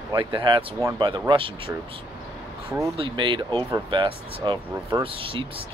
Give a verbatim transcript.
like the hats worn by the Russian troops, crudely made over vests of reverse sheepskin